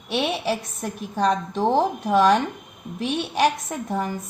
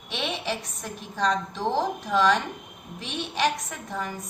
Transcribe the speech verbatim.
ए x की घात दो धन बी एक्स धन